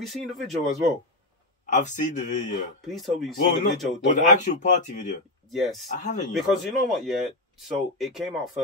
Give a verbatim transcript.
you seen the video as well? I've seen the video. Please tell me you've seen well, the not, video. The, well, the actual party video? Yes. I haven't yet. Because you know what, yeah? So it came out first.